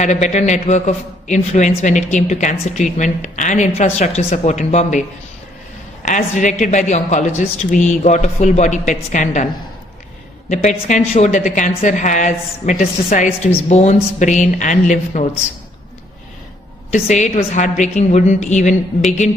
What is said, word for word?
had a better network of influence when it came to cancer treatment and infrastructure support in Bombay. As directed by the oncologist, we got a full body P E T scan done. The P E T scan showed that the cancer has metastasized to his bones, brain and lymph nodes. To say it was heartbreaking wouldn't even begin